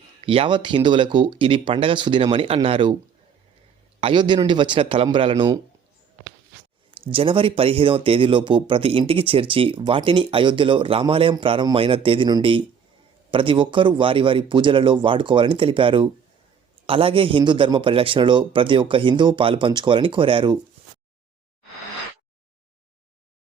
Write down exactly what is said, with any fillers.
యావత్ హిందువులకు ఇది పండగ సుదినమని అన్నారు. అయోధ్య నుండి వచ్చిన తలంబ్రాలను జనవరి పదిహేనవ తేదీలోపు ప్రతి ఇంటికి చేర్చి వాటిని అయోధ్యలో రామాలయం ప్రారంభమైన తేదీ నుండి ప్రతి ఒక్కరూ వారి వారి పూజలలో వాడుకోవాలని తెలిపారు. అలాగే హిందూ ధర్మ పరిరక్షణలో ప్రతి ఒక్క హిందువు పాలు పంచుకోవాలని కోరారు.